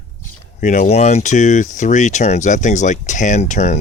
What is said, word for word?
You know, one, two, three turns. That thing's like ten turns.